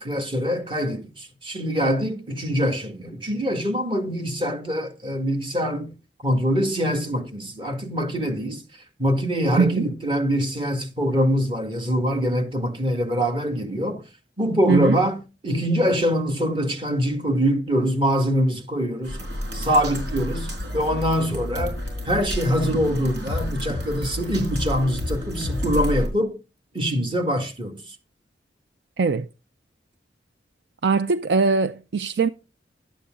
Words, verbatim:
klasöre kaydediyorsun. Şimdi geldik üçüncü aşamaya. Üçüncü aşama ama bilgisayarda, bilgisayar kontrolü C N C makinesi. Artık makinedeyiz. Makineyi hareket ettiren bir C N C programımız var, yazılı var. Genellikle makineyle beraber geliyor. Bu programa hı hı. ikinci aşamanın sonunda çıkan G kodu yüklüyoruz, malzememizi koyuyoruz, sabitliyoruz ve ondan sonra her şey hazır olduğunda bıçakla ilk bıçağımızı takıp sıfırlama yapıp işimize başlıyoruz. Evet. Artık e, işlem